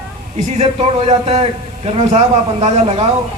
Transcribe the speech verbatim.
इसी से तोड़ हो जाता है। कर्नल साहब आप अंदाज़ा लगाओ